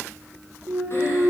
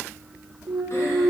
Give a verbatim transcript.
(no speech)